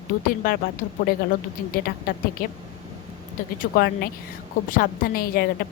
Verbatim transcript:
দু তিনবার পাথর পড়ে গেল দু তিনটে ডাক্তার থেকে, তো কিছু করার নেই, খুব সাবধানে এই জায়গাটা